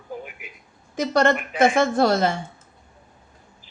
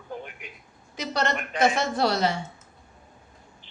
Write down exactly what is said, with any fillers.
ते परत तसाच झालाय.